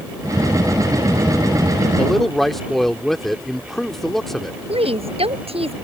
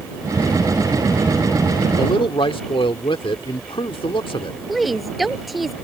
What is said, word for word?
A little rice boiled with it improves the looks of it. Please, don't tease